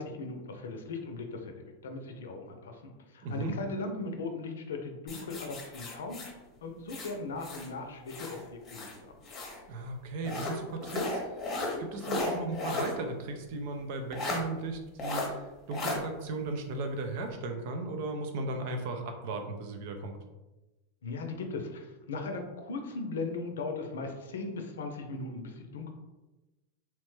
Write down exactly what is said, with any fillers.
Minuten auf helles Licht und legt das Handy weg, damit sich die Augen anpassen. Eine Mhm. kleine Lampe mit rotem Licht stört den dunkeladaptiven kaum. Ähm, So werden nach und nach schwächere Objekte sichtbar. Ah, okay, das sind super Tricks. Gibt es denn auch ein paar weitere Tricks, die man bei wechselndem Licht die Dunkelredaktion dann schneller wieder herstellen kann? Oder muss man dann einfach abwarten, bis sie wiederkommt? Ja, die gibt es. Nach einer kurzen Blendung dauert es meist zehn bis zwanzig Minuten, bis die